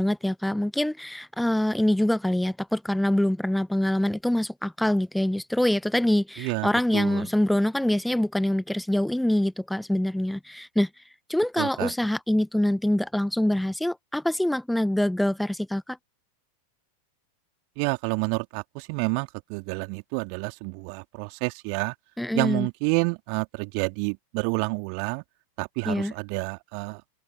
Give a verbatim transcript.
Banget ya, Kak. Mungkin, eee, ini juga kali ya, takut karena belum pernah pengalaman itu masuk akal gitu ya. Justru ya itu tadi, Iya, orang yang betul. sembrono kan biasanya bukan yang mikir sejauh ini gitu, Kak, sebenarnya. Nah, cuman Betul, kalau Kak. usaha ini tuh nanti nggak langsung berhasil, apa sih makna gagal versi Kakak? Ya, kalau menurut aku sih memang kegagalan itu adalah sebuah proses ya, yang Mhm, mungkin, eee, terjadi berulang-ulang, tapi harus iya, ada,